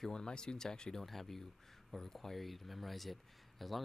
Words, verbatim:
If you're one of my students, I actually don't have you or require you to memorize it. As long